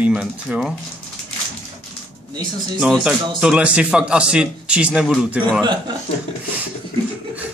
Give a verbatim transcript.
jo? Nejsem si jistý, no tak tohle si fakt asi číst nebudu, ty vole.